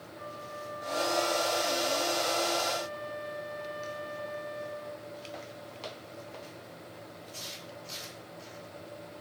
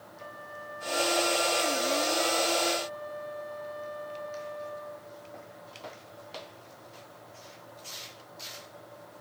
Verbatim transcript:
(no speech)